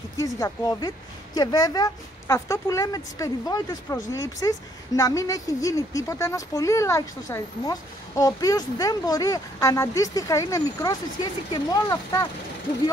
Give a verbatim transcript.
για COVID και βέβαια αυτό που λέμε τις περιβόητες προσλήψεις, να μην έχει γίνει τίποτα, ένας πολύ ελάχιστος αριθμός, ο οποίος δεν μπορεί, αναντίστοιχα είναι μικρός σε σχέση και με όλα αυτά που βιώνουμε.